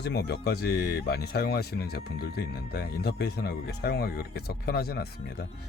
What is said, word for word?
뭐 몇 가지 많이 사용하시는 제품들도 있는데 인터페이스나 그게 사용하기 그렇게 썩 편하진 않습니다.